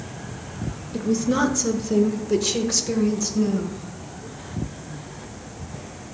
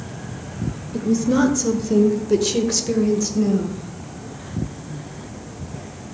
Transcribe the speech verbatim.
It was not something that she experienced now.